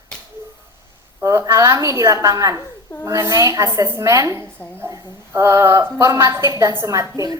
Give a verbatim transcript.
uh, alami di lapangan mengenai asesmen uh, formatif dan sumatif.